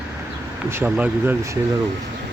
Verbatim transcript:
İnşallah güzel bir şeyler olur.